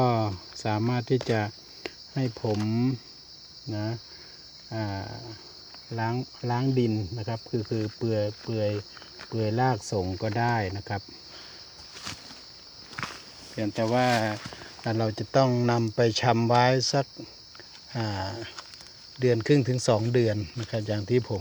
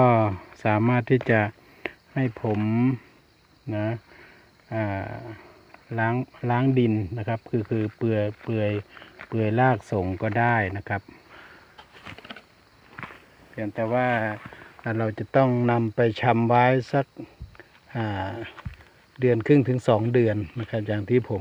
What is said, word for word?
ก็สามารถที่จะให้ผมนะล้างล้างดินนะครับคือคือเปลือยเปลือยเปลือยรากส่งก็ได้นะครับเพียงแต่ว่าเราจะต้องนำไปชำไว้สักเดือนครึ่งถึงสองเดือนนะครับอย่างที่ผม